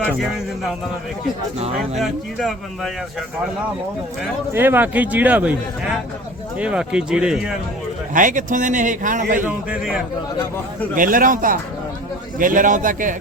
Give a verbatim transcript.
ਚੀੜਾ ਬੰਦਾ ਯਾਰ ਛੱਡ ਇਹ ਵਾਕਈ ਚੀੜਾ ਬਈ ਇਹ ਵਾਕਈ ਚੀੜੇ ਹੈ ਕਿੱਥੋਂ ਦੇ ਨੇ ਇਹ ਖਾਣ ਬਈ ਗੇਲਰਾਂ ਤਾਂ ਗੇਲਰਾਂ ਤਾਂ